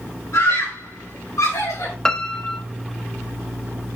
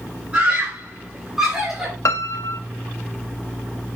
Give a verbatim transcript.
(no speech)